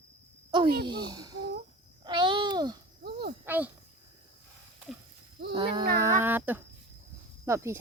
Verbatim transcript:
อุ้ยนี่นี่ไอ้ตัวรอบที่